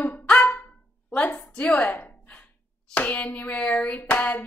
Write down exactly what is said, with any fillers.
Up! Let's do it. January, February.